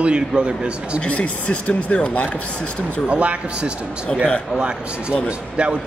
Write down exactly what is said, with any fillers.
to grow their business. Would you say systems there, a lack of systems? Or a lack of systems. Okay. Yeah, a lack of systems. Love it. That would